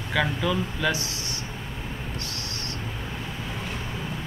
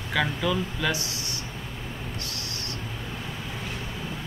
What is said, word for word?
control plus